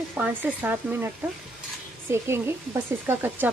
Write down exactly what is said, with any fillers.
पाँच से सात मिनट तक सेकेंगे, बस इसका कच्चा